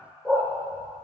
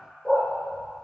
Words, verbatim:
(no speech)